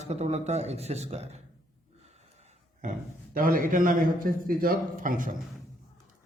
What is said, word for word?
কত বলতো x square. হ্যাঁ, তাহলে এটার নামই হচ্ছে তির্যক ফাংশন।